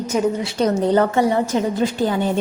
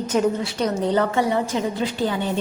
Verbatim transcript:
చెడు దృష్టి ఉంది. లోకంలో చెడు దృష్టి అనేది